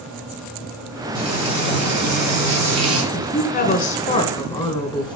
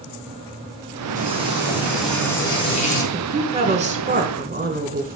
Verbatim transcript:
You have a spark of honorable